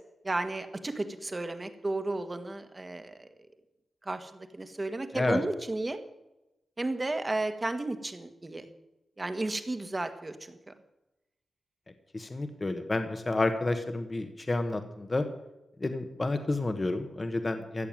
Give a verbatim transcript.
Yani, açık açık söylemek, doğru olanı, eee, karşındakine söylemek hem onun Evet. için iyi hem de, eee, kendin için iyi. Yani, ilişkiyi düzeltiyor çünkü. Ya, kesinlikle öyle. Ben mesela arkadaşlarım bir şey anlattığında dedim, "Bana kızma." diyorum. Önceden, yani